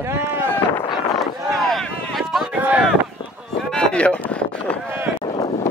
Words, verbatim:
Yo.